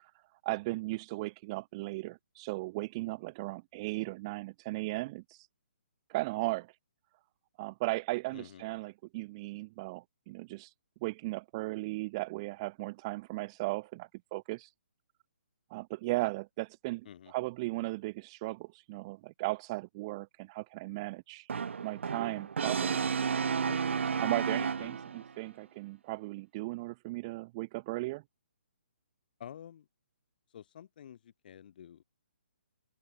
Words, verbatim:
I've been used to waking up later. So waking up like around eight or nine or ten a m, it's kind of hard. Uh, but I, I Mhm. understand like what you mean about, you know, just waking up early. That way I have more time for myself and I can focus. Uh, but yeah, that, that's been Mhm. probably one of the biggest struggles, you know, like outside of work and how can I manage my time properly. Um, are there any things that you think I can probably do in order for me to wake up earlier? Um, so some things you can do.